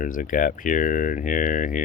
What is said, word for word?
There's a gap here and here, here.